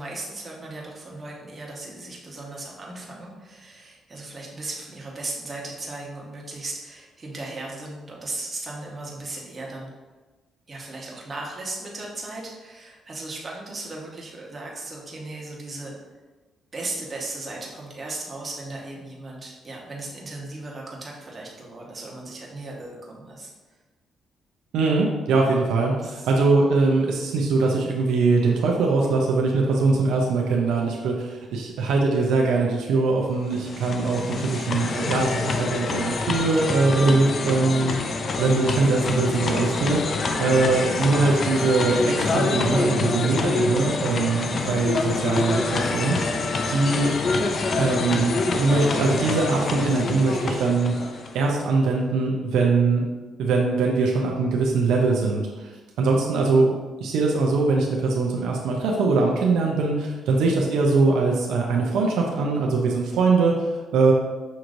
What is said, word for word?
Meistens hört man ja doch von Leuten eher, dass sie sich besonders am Anfang, also vielleicht ein bisschen von ihrer besten Seite zeigen und möglichst hinterher sind. Und das ist dann immer so ein bisschen eher dann, ja, vielleicht auch nachlässt mit der Zeit. Also es ist spannend, dass du da wirklich sagst, so, okay, nee, so diese beste, beste Seite kommt erst raus, wenn da eben jemand, ja, wenn es ein intensiverer Kontakt vielleicht geworden ist oder man sich halt näher gekommen ist. Mhm. Ja, auf jeden Fall. Also ähm, es ist nicht so, dass ich irgendwie den Teufel rauslasse, wenn ich eine Person zum ersten Mal kennenlerne. Ich, will, ich halte dir sehr gerne die Türe offen. Ich kann auch natürlich ein ähm, wenn du mich hinlässt, dann ist es alles gut. Äh, nur halt diese Frage, die bei sozialen Netzwerken, die, ähm, also diese Art von Energie möchte ich dann erst anwenden, wenn Wenn, wenn wir schon ab einem gewissen Level sind. Ansonsten, also ich sehe das immer so, wenn ich eine Person zum ersten Mal treffe oder am Kennenlernen bin, dann sehe ich das eher so als äh, eine Freundschaft an, also wir sind Freunde, äh,